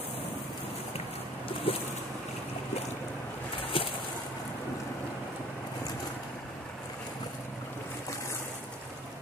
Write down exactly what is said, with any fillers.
(no speech)